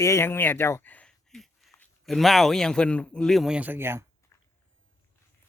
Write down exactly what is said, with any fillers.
ตะยังแม่เจ้าเพิ่นมาเอาอย่างเพิ่นลืมเอาอย่างสักอย่าง